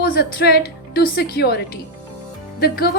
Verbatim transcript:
pose a threat to security. The government